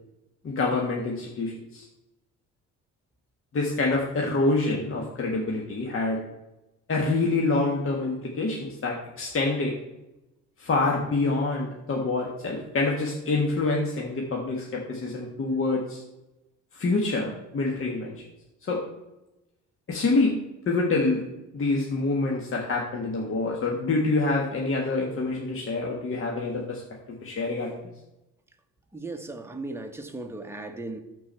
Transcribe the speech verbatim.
government institutions. This kind of erosion of credibility had a really long term implications that extended far beyond the war itself, kind of just influencing the public skepticism towards future military inventions. So it's really pivotal, these movements that happened in the war. So do, do you have any other information to share, or do you have any other perspective to share regarding this? Yes, uh, I mean, I just want to add in